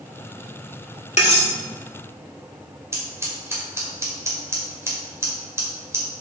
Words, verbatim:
(no speech)